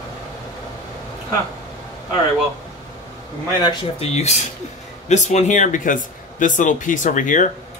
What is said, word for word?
Huh. Alright, well, we might actually have to use this one here because this little piece over here